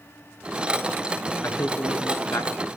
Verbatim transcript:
I think we need to move back.